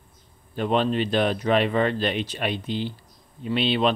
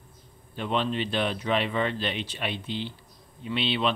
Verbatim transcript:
the one with the driver, the H I D. You may want